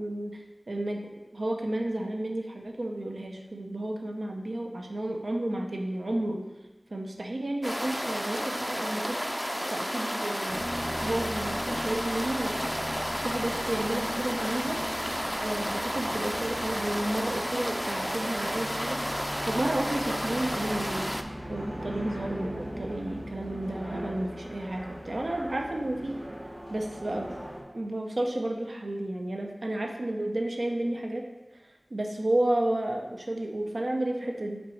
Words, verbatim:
م هو كمان زعلان منّي في حاجات وما بيقولهاش، فبيبقى هو كمان معبّيها وعشان هو عمره ما عاتبني، عمره، فمستحيل يعني ما يكونش واخد حقه قبل كده، فأكيد هو ما كانش قريب منّي وكده بس يعملها كده معاها آآ أعتقد بتبقى كويس أوي لو مرّة قُلت له تعاتبني على أي حاجة، طب مرّة واحدة كلموني قالوا لي بطّلي هزار وبطّلي كلام من ده هبل ما فيش أي حاجة وبتاع، وأنا عارفة إنه في، بس بقى ما باوصلش برضه لحل، يعني أنا أنا عارفة إن اللي قدّامي شايل منّي حاجات، بس هو مش راضي يقول، فأنا أعمل إيه في الحتّة دي؟